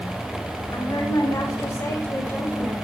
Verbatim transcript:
I heard my master say to the gentleman,